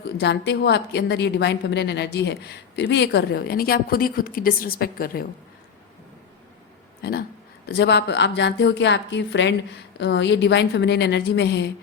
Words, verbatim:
जानते हो आपके अंदर ये डिवाइन फेमिनिन एनर्जी है, फिर भी ये कर रहे हो, यानी कि आप खुद ही खुद की डिसरिस्पेक्ट कर रहे हो, है ना। तो जब आप आप जानते हो कि आपकी फ्रेंड ये डिवाइन फेमिनिन एनर्जी में है